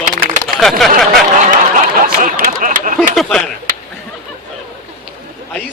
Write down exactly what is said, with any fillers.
phone in his pocket. He's a planner.